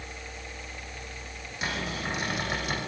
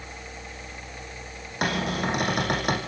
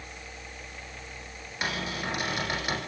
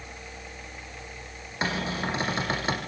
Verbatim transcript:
(no speech)